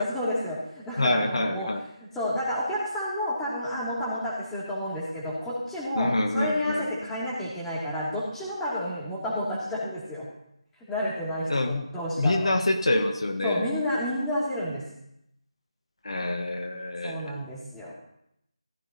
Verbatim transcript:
そうですよ。だからもう、そう、だからお客さんも多分、あ、もたもたってすると思うんですけど、こっちもそれに合わせて変えなきゃいけないから、どっちも多分もたもたしちゃうんですよ。慣れてない人同士だと。みんな焦っちゃいますよね。そう、みんな、みんな焦るんです。へー。そうなんですよ。